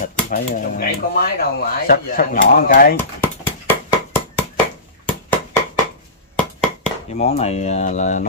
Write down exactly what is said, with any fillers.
thịt phải uh, có máy đâu ngoại sắc, sắc nhỏ một cái. Cái món này là nó